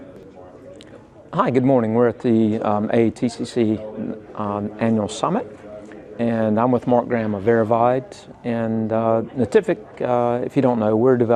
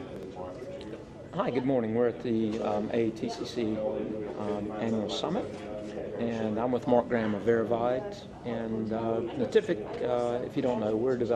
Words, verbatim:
Hi, good morning. We're at the um, A A T C C um, annual summit, and I'm with Mark Graham of Verivyde. And uh, Nativic, uh, if you don't know, we're developing